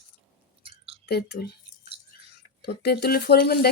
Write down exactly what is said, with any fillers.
তেঁতুল, তো তেঁতুলের পরিমাণ